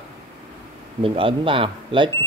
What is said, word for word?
mình ấn vào lấy